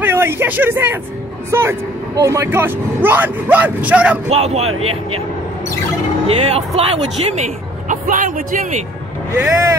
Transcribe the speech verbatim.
Wait, wait, you can't shoot his hands. Swords. Oh my gosh. Run, run, shoot him. Wild water, yeah, yeah. Yeah, I'm flying with Jimmy. I'm flying with Jimmy. Yeah.